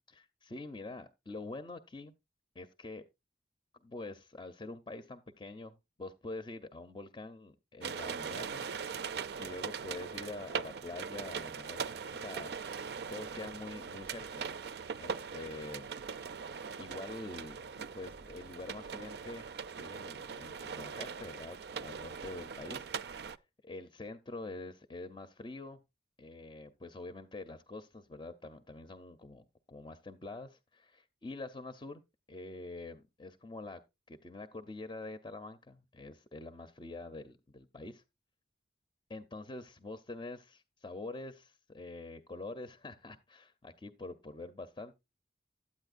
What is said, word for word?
Sí, mira, lo bueno aquí es que, pues, al ser un país tan pequeño, vos puedes ir a un volcán en la mañana y luego puedes ir a, a la playa en la noche. O sea, todo queda muy, muy cerca. Este, igual, pues, el lugar más caliente es en, en Guanacaste, ¿verdad? Al norte del país. El centro es, es más frío, eh, pues obviamente las costas, ¿verdad? Tam- también son como, como más templadas. Y la zona sur eh, es como la que tiene la cordillera de Talamanca, es, es la más fría del, del país. Entonces vos tenés sabores, eh, colores, aquí por, por ver bastante.